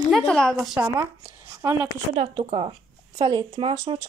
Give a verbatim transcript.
ne találgassál ma. Annak is odaadtuk a felét más macska.